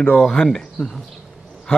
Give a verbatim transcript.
ɗo hannde